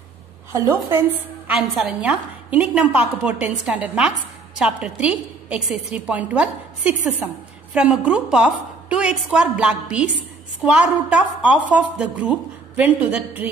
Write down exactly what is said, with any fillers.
Hello friends, I am Saranya. இன்னைக்கு நம்ம பார்க்க போற tenth standard maths chapter three exercise three point twelve sixth sum. From a group of two x square black bees, square root of half of the group went to the tree.